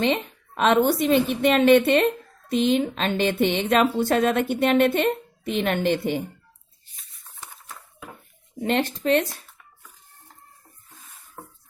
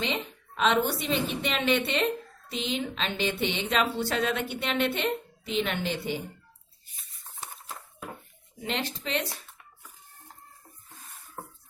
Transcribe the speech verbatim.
में, और उसी में कितने अंडे थे, तीन अंडे थे। एग्जाम पूछा जाता कितने अंडे थे, तीन अंडे थे। Next page,